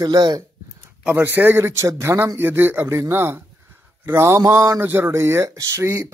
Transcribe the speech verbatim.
காலகட்டத்தில் அவர் சேகரித்த தனம் எது அப்படின்னா ராமானுஜருடைய ஸ்ரீ